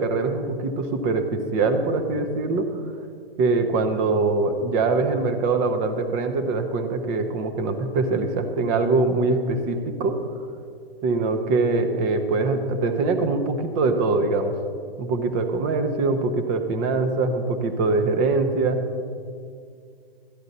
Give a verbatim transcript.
carrera es un poquito superficial, por así decirlo, que cuando ya ves el mercado laboral de frente te das cuenta que como que no te especializaste en algo muy específico, sino que eh, puedes, te enseñan como un poquito de todo, digamos. Un poquito de comercio, un poquito de finanzas, un poquito de gerencia.